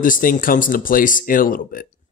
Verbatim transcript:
This thing comes into place in a little bit.